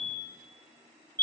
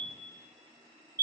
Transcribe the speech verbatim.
(no speech)